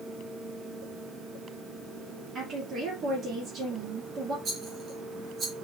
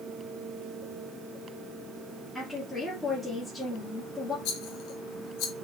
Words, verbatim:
After three or four days' journeying, the walk